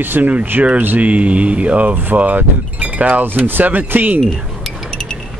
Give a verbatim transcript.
in New Jersey of uh, two thousand seventeen.